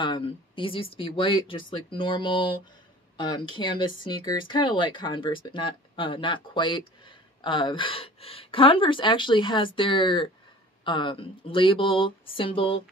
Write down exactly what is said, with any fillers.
Um, these used to be white, just like normal um, canvas sneakers, kind of like Converse, but not uh, not quite. Uh, Converse actually has their um, label symbol